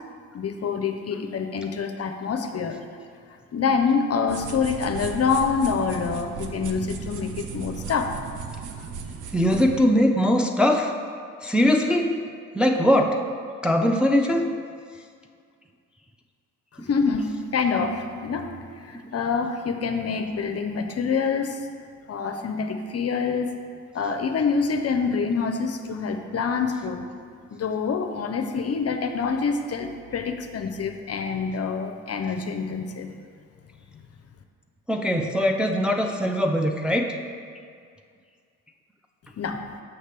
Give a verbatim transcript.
before it even enters the atmosphere. Then uh, store it underground, or uh, you can use it to make it more stuff. Use it to make more stuff? Seriously? Like what? Carbon furniture? Kind of, you know. Uh, you can make building materials, uh, synthetic fuels, uh, even use it in greenhouses to help plants grow. Though, honestly, the technology is still pretty expensive and uh, energy intensive. Okay, so it is not a silver bullet, right? Now,